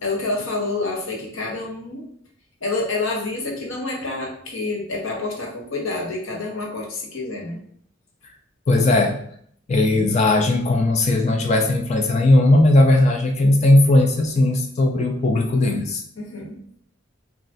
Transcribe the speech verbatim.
Ela, o que ela falou lá foi que cada um. Ela, ela avisa que não é para que é para apostar com cuidado e cada um aposte se quiser, né? Pois é, eles agem como se eles não tivessem influência nenhuma, mas a verdade é que eles têm influência sim sobre o público deles. Uhum.